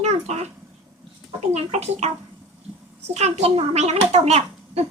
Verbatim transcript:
น้องจ้าก็เป็นยังค่อยพลิกเอาขี้ข้านเปลี่ยนหมอใหม่แล้วไม่ได้ต้มแล้ว